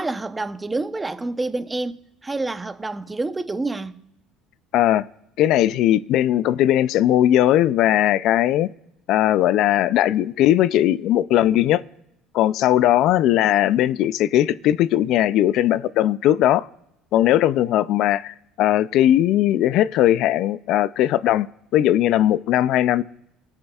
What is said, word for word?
là hợp đồng chỉ đứng với lại công ty bên em hay là hợp đồng chỉ đứng với chủ nhà? À, cái này thì bên công ty bên em sẽ môi giới và cái à, gọi là đại diện ký với chị một lần duy nhất. Còn sau đó là bên chị sẽ ký trực tiếp với chủ nhà dựa trên bản hợp đồng trước đó. Còn nếu trong trường hợp mà à, ký hết thời hạn à, ký hợp đồng, ví dụ như là một năm, hai năm